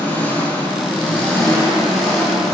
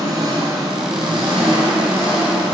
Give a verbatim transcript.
(no speech)